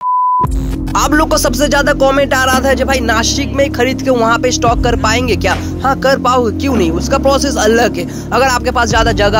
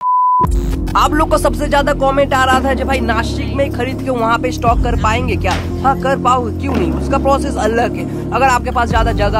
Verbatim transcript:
आप लोग को सबसे ज्यादा कमेंट आ रहा था कि भाई नासिक में खरीद के वहाँ पे स्टॉक कर पाएंगे क्या? हाँ कर पाओगे, क्यों नहीं, उसका प्रोसेस अलग है। अगर आपके पास ज्यादा जगह